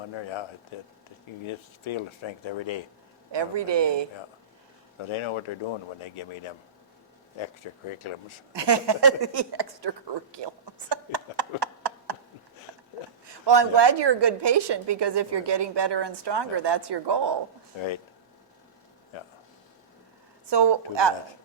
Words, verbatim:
Wonder, yeah, it, it, you just feel the strength every day. Every day. Yeah. So they know what they're doing when they give me them extra curriculums. The extra curriculums. Well, I'm yeah. glad you're a good patient, because if you're getting better and stronger, yeah. that's your goal. Right. Yeah. So uh,